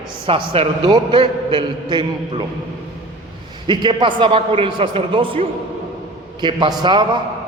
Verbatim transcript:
sacerdote del templo. ¿Y qué pasaba con el sacerdocio? Que pasaba